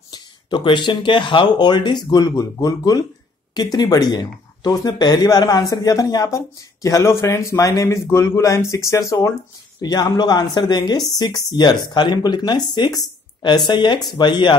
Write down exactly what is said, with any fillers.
तो क्वेश्चन क्या है, हाउ ओल्ड इज गुलगुल, गुलगुल कितनी बड़ी है। तो उसने पहली बार में आंसर दिया था ना यहाँ पर कि hello friends my name is गुलगुल, I am six years old. तो यहाँ हम लोग आंसर देंगे सिक्स इयर्स, खाली हमको लिखना है six, S I x Y A R